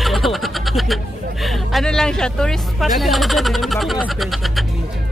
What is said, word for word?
Ano lang siya, tourist spot na lang siya.